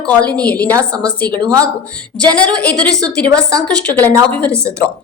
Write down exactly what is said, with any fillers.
ಕಾಲೋನಿಯಲ್ಲಿನ ಸಮಸ್ಯೆಗಳು ಹಾಗೂ ಜನರು ಎದುರಿಸುತ್ತಿರುವ ಸಂಕಷ್ಟಗಳನ್ನು ವಿವರಿಸಿದರು.